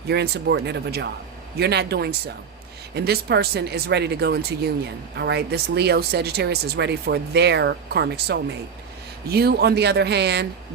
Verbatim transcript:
You're insubordinate of a job. You're not doing so. And this person is ready to go into union. All right. This Leo Sagittarius is ready for their karmic soulmate. You, on the other hand,